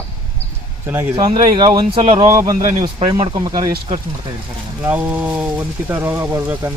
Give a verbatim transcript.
ಚೆನ್ನಾಗಿದೆ. ಅಂದ್ರೆ ಈಗ ಒಂದ್ಸಲ ರೋಗ ಬಂದ್ರೆ ನೀವು ಸ್ಪ್ರೇ ಮಾಡ್ಕೊಬೇಕಂದ್ರೆ ಎಷ್ಟು ಖರ್ಚು ಮಾಡ್ತಾ ಇದೀರಿ ಸರ್? ನಾವು ಒಂದ್ ಕಿತ ರೋಗ ಬರ್ಬೇಕಂದ್ರೆ